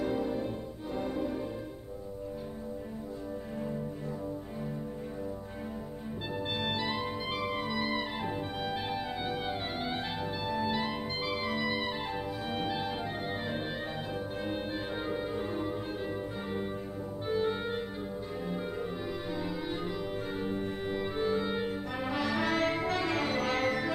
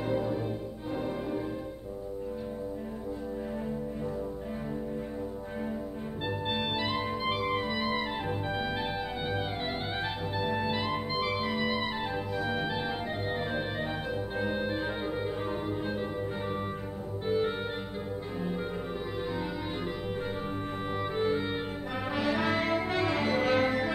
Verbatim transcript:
(no speech)